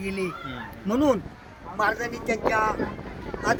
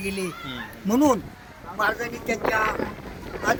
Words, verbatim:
गेले म्हणून महाराजांनी त्यांच्या